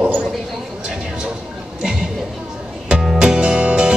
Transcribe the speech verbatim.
잘 계속.